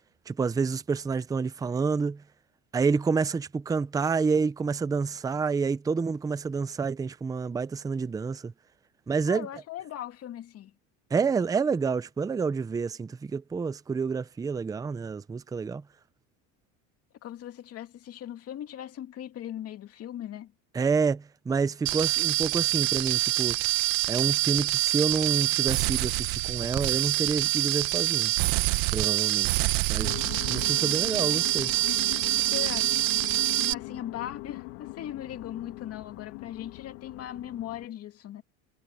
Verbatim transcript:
Tipo, às vezes os personagens estão ali falando, aí ele começa, tipo, cantar, e aí começa a dançar, e aí todo mundo começa a dançar, e tem, tipo, uma baita cena de dança. Mas Ah, é, eu acho legal o filme assim. é, é legal, tipo, é legal de ver, assim, tu fica, pô, as coreografia é legal, né, as músicas é legal. É como se você estivesse assistindo o filme e tivesse um clipe ali no meio do filme, né? É, mas ficou assim- um pouco assim pra mim, tipo, é um filme que se eu não tivesse ido assistir com ela, eu não teria ido ver sozinho, provavelmente. Mas no fim foi bem legal, eu gostei. Porque, assim, a Barbie, assim, não ligou muito não. Agora pra gente já tem uma memória disso, né?